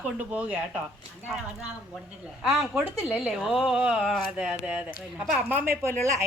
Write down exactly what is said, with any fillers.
കൊണ്ടുപോവുക കേട്ടോ. ആ കൊടുത്തില്ലല്ലേ? ഓ അതെ അതെ അതെ. അപ്പൊ അമ്മാമ്മയെ പോലുള്ള